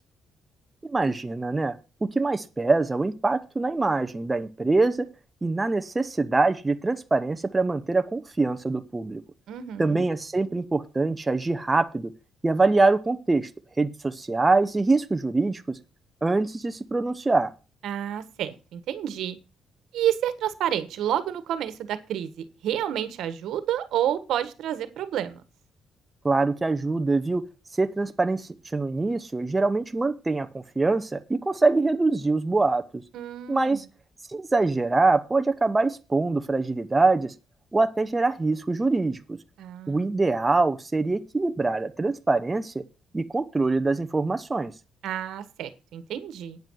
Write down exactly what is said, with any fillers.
Imagina, né? O que mais pesa é o impacto na imagem da empresa e na necessidade de transparência para manter a confiança do público. Uhum. Também é sempre importante agir rápido e avaliar o contexto, redes sociais e riscos jurídicos antes de se pronunciar. Ah, certo, entendi. E ser transparente logo no começo da crise realmente ajuda ou pode trazer problemas? Claro que ajuda, viu? Ser transparente no início geralmente mantém a confiança e consegue reduzir os boatos. Hum, Mas, se exagerar, pode acabar expondo fragilidades ou até gerar riscos jurídicos. O ah, ideal seria equilibrar a transparência e controle das informações. ah, certo, entendi.